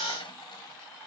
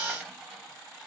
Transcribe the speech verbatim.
(no speech)